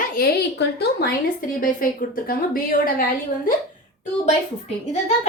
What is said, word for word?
a equal to minus three by five கொடுத்துருக்காங்க. b யோட value வந்து two by fifteen. இதை தான்